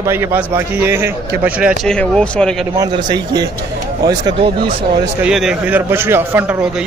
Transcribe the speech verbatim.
भाई के पास बाकी ये है कि बछड़े अच्छे हैं, वो उस वाले का डिमांड ज़रा सही किए, और इसका दो बीस और इसका ये देख इधर बछड़िया फंटर हो गई।